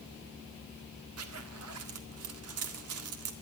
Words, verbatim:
(no speech)